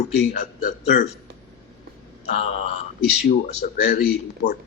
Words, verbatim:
looking at the turf uh, issue as a very important